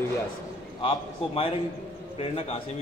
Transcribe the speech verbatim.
आपको मायरिंग प्रेरणा कहाँ से मिली?